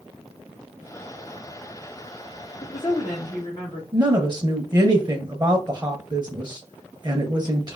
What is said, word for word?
What was evident, do you remember? None of us knew anything about the hop business, and it was entirely